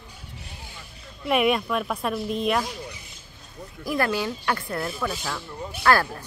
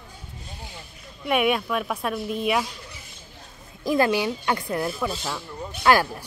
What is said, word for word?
La idea es poder pasar un día y también acceder por allá a la playa.